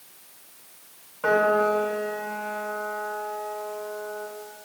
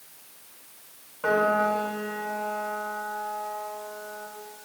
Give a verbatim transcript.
(no speech)